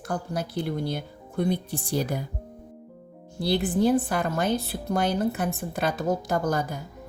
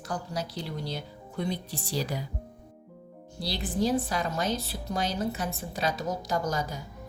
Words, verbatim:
қалпына келуіне көмектеседі. Негізінен сары май сүт майының концентраты болып табылады.